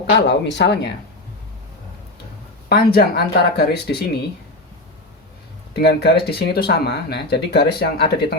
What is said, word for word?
Kalau misalnya panjang antara garis di sini dengan garis di sini itu sama, nah jadi garis yang ada di tengah